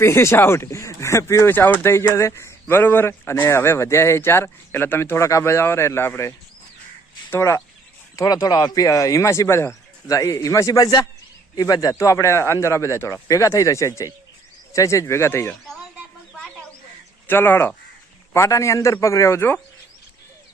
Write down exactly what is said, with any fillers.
Piyush out Piyush out થઈ ગયો છે બરોબર. અને હવે વધ્યા છે ચાર, એટલે તમે થોડાક આ બધા આવે એટલે આપણે થોડા થોડા થોડા હિમાસી બાજુ જા હિમાસી બાજુ જા એ બાજુ જા તો આપણે અંદર આ બધા થોડા ભેગા થઈ જાય સહેજ સહેજ સહેજ સહેજ ભેગા થઈ જાય. ચલો હડો પાટાની અંદર પગ રહેવો જો